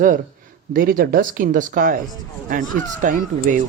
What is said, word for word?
Sir, there is a dusk in the sky and it's time to wave.